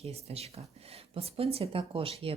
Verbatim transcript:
кісточка. По спинці також є